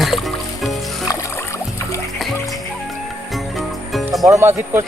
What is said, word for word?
বড় মাছ হিট করছে।